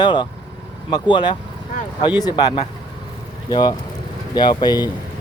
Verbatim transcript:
แล้วเหรอมาคั่วแล้วใช่เอายี่สิบบาทมาเดี๋ยวเดี๋ยวไป